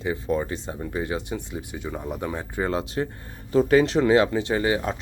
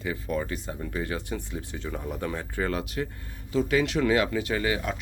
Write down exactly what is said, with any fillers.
Forty seven পেয়ে যাচ্ছেন, স্লিপসের জন্য আলাদা ম্যাটেরিয়াল আছে। তো টেনশন নেই, আপনি চাইলে